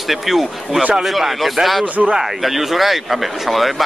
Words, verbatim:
più una funzione dello Stato, dagli usurai, dagli usurai, vabbè, diciamo dalle banche.